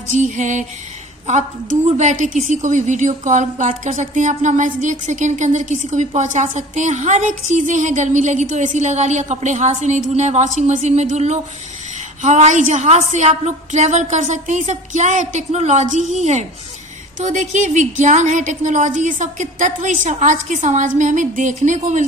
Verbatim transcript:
जी है, आप दूर बैठे किसी को भी वीडियो कॉल बात कर सकते हैं, अपना मैसेज एक सेकेंड के अंदर किसी को भी पहुंचा सकते हैं। हर एक चीजें हैं। गर्मी लगी तो एसी लगा लिया, कपड़े हाथ से नहीं धोना है, वॉशिंग मशीन में धुल लो, हवाई जहाज से आप लोग ट्रेवल कर सकते हैं। ये सब क्या है? टेक्नोलॉजी ही है। तो देखिए, विज्ञान है, टेक्नोलॉजी, ये सब के तत्व आज के समाज में हमें देखने को मिलते